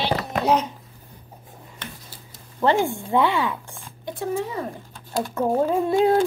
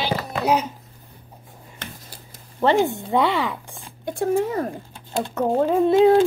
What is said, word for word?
What is that? It's a moon. A golden moon?